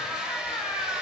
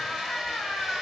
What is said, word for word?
(no speech)